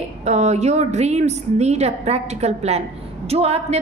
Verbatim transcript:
uh, your dreams need a practical plan. जो आपने